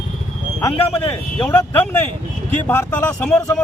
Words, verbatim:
अंगामध्ये एवढा दम नाही की भारताला समोर समोर